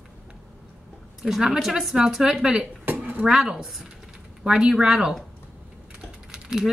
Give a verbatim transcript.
There's not much of a smell to it, but it rattles. Why do you rattle?